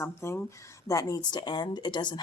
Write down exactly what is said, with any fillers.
something that needs to end. It doesn't